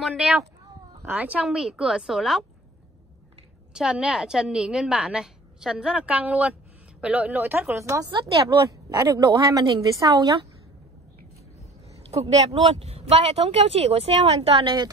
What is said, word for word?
Mòn đeo. Đấy, trang bị cửa sổ lóc. Trần này, trần nỉ nguyên bản này. Trần rất là căng luôn. Về nội nội thất của nó rất đẹp luôn. Đã được độ hai màn hình phía sau nhá. Cực đẹp luôn. Và hệ thống keo chỉ của xe hoàn toàn là hệ thống